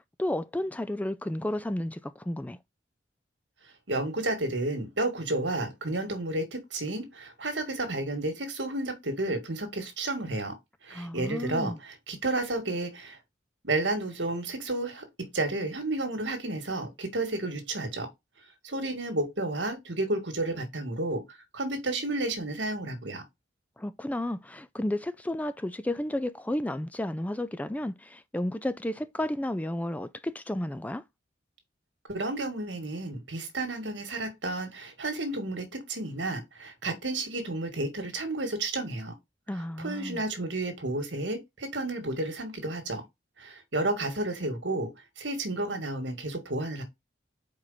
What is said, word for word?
또 어떤 자료를 근거로 삼는지가 궁금해. 연구자들은 뼈 구조와 근현동물의 특징, 화석에서 발견된 색소 흔적 등을 분석해서 추정을 해요. 예를 들어, 아, 깃털 화석의 멜라노좀 색소 입자를 현미경으로 확인해서 깃털색을 유추하죠. 소리는 목뼈와 두개골 구조를 바탕으로 컴퓨터 시뮬레이션을 사용을 하고요. 그렇구나. 근데 색소나 조직의 흔적이 거의 남지 않은 화석이라면 연구자들이 색깔이나 외형을 어떻게 추정하는 거야? 그런 경우에는 비슷한 환경에 살았던 현생 동물의 특징이나 같은 시기 동물 데이터를 참고해서 추정해요. 아. 포유류나 조류의 보호세에 패턴을 모델로 삼기도 하죠. 여러 가설을 세우고 새 증거가 나오면 계속 보완을 합니다.